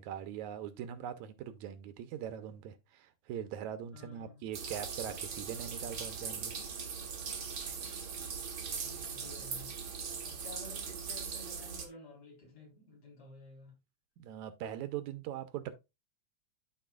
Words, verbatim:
गाड़ियाँ उस दिन हम रात वहीं पे रुक जाएंगे, ठीक है, देहरादून पे। फिर देहरादून से मैं आपकी एक कैब करा के सीधे नैनीताल पहुँच जाएंगे। क्या मतलब कितने रुपए का टाइम बोले नॉर्मली कितने दिन का हो जाएगा? अ, पहले दो दिन तो आपको